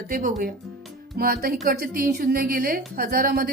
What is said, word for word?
ते बघूया. मग आता इकडचे तीन शून्य गेले हजारामध्ये